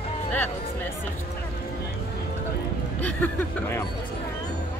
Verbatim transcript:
That looks messy. Ma'am.